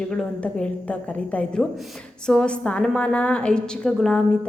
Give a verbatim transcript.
ಗಳು ಅಂತ ಹೇಳ್ತಾ ಕರೀತಾ ಇದ್ರು. ಸೊ ಸ್ಥಾನಮಾನ ಐಚ್ಛಿಕ ಗುಲಾಮಿತ